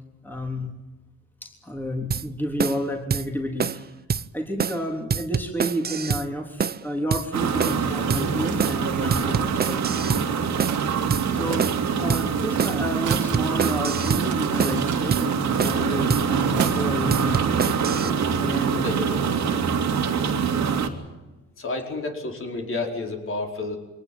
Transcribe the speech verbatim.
um, uh, give you all that negativity. I think um, in this way you can uh, you know f- uh, your food becomes more healthier and your body becomes more healthier. So uh, this uh, uh, small uh, changes like this uh, will offer a really and So I think that social media is a powerful